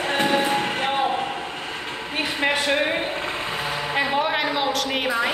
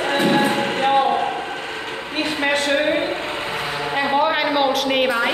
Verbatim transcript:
Äh, ja, nicht mehr schön. Er war einmal Schneeweiß.